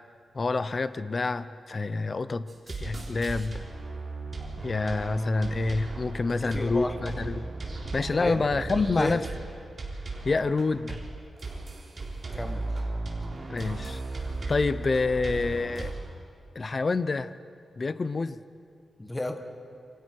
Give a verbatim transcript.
هو لو حاجة بتتباع فهي يا قطط يا كلاب، يا مثلا ايه، ممكن مثلا قرود يبقى مثلا. ماشي، لا ايه انا بخمن مع ايه نفسي. يا قرود. كم. ماشي. طيب آه، الحيوان ده بياكل موز؟ بياكل.